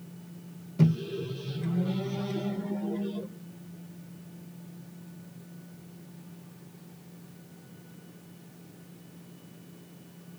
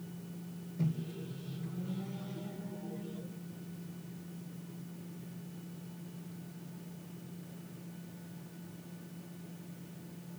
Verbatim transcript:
(no speech)